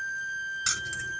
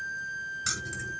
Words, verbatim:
(no speech)